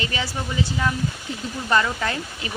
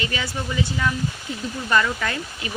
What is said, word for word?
লাইভে আসবো বলেছিলাম ঠিক দুপুর বারোটায়।